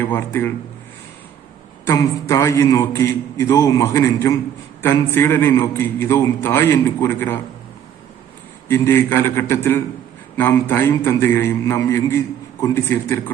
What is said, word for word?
வார்த்தைகள். தம் தாயை நோக்கி இதோ மகன் என்றும் தன் சீடனை நோக்கி இதோ தாய் என்று கூறுகிறார். இன்றைய காலகட்டத்தில் நாம் தாயும் தந்தையையும் நாம் எங்கு கொண்டு சேர்த்திருக்கிறோம்?